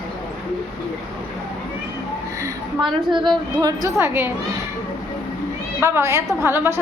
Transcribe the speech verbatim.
মানুষের ধৈর্য থাকে বাবা, এত ভালোবাসা